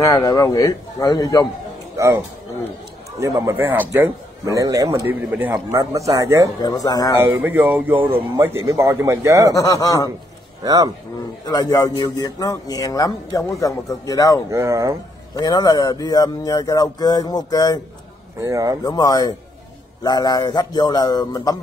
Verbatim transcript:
Là bao nghĩ nói nghĩ chung ờ ừ. Nhưng mà mình phải học chứ, mình lén lén mình đi mình đi học massage chứ. Ok, massage ha. Ừ, mới vô vô rồi mấy chị mới bo cho mình chứ. Thấy không? Ừ. Tức là nhờ nhiều việc nó nhàn lắm chứ không có cần mà cực gì đâu. Vậy hả? Tôi nghe nói là đi um, karaoke cũng ok. Vậy hả? Đúng rồi. Là là khách vô là mình bấm